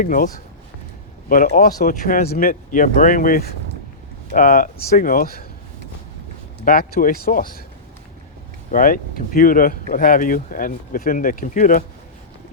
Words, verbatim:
signals, but it also transmit your brainwave uh, signals back to a source, right? Computer, what have you, and within the computer